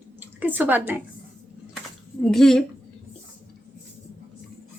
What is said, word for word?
কিছু বাদ নাই, ঘি